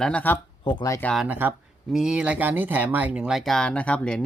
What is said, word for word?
แล้วนะครับหกรายการนะครับมีรายการที่แถมมาอีกหนึ่งรายการนะครับเหรียญ